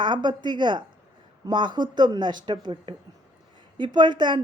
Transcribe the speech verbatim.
സാമ്പത്തിക മഹത്വം നഷ്ടപ്പെട്ടു. ഇപ്പോൾ താൻ